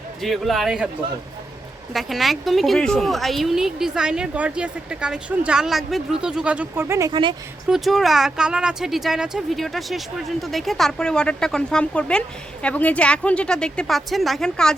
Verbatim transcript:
জি এগুলো আড়াই হাত বহর দেখেন একদমই কিন্তু ইউনিক ডিজাইনের গর্জিয়াস একটা কালেকশন যার লাগবে দ্রুত যোগাযোগ করবেন এখানে প্রচুর কালার আছে ডিজাইন আছে ভিডিওটা শেষ পর্যন্ত দেখে তারপরে অর্ডারটা কনফার্ম করবেন এবং এই যে এখন যেটা দেখতে পাচ্ছেন দেখেন কাজ